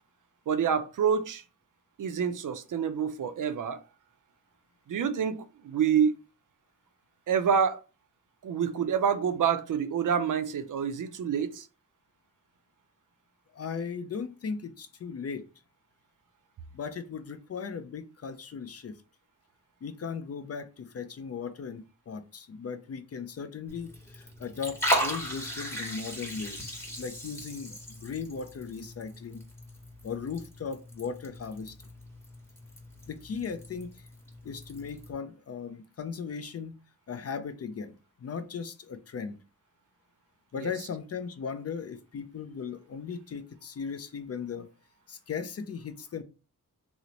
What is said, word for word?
but the approach isn't sustainable forever. Do you think we ever we could ever go back to the older mindset, or is it too late? I don't think it's too late, but it would require a big cultural shift. We can't go back to fetching water in pots, but we can certainly adopt old wisdom in modern ways, like using grey water recycling or rooftop water harvesting. The key, I think, is to make con- um, conservation a habit again, not just a trend. But I Yes. sometimes wonder if people will only take it seriously when the scarcity hits them